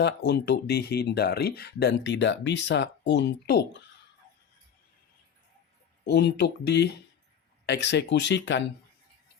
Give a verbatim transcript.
untuk dihindari dan tidak bisa untuk untuk dieksekusikan.